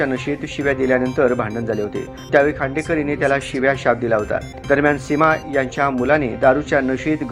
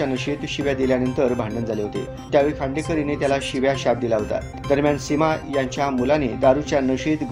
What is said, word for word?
नशेत शिव्या दिल्यानंतर भांडण झाले होते। त्यावेळी खांडेकर हिने त्याला शिव्या शाप दिला होता। दरम्यान सीमा यांच्या मुलाने दारूच्या नशेत